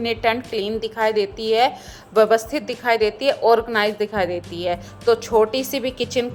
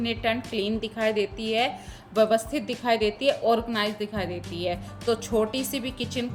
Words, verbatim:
Neat and clean दिखाई देती है, व्यवस्थित दिखाई देती है, ऑर्गेनाइज दिखाई देती है। तो छोटी सी भी किचन